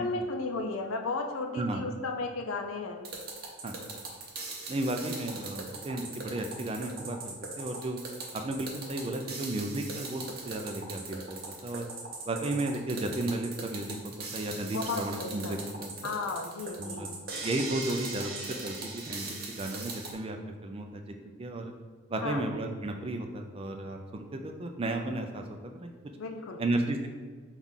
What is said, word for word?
में सुनी हुई है, मैं बहुत छोटी थी हाँ, उस समय के गाने हैं। हाँ। नहीं वाक़ई में अ, इनके बड़े अच्छे गाने हुआ करते थे और जो आपने बिल्कुल सही बोला कि जो म्यूज़िक है वो सबसे ज़्यादा देखिए अपील करता था और वाक़ई में देखिए जतिन ललित का म्यूज़िक होता था या नदीम बहुत श्रावण का सुंदर। म्यूज़िक होता था हाँ, जी, जी। और यही दो जोड़ी ज़्यादातर चलती थी नाइंटीज़ के गानों में जितने भी आपने फ़िल्मों का ज़िक्र किया और वाक़ई में हाँ, बड़ा जनप्रिय होता था और आप सुनते थे तो नयापन एहसास होता था ना कि कुछ बिल्कुल। एनर्जी सी